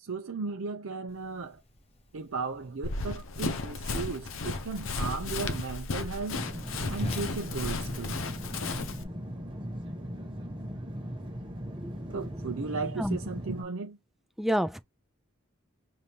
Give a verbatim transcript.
Social media can uh, empower youth, but if misused, it can harm their mental health and future goals too. So, would you like to Yeah. say something on it? Yeah,